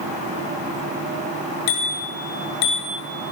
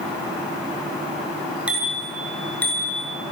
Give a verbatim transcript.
(no speech)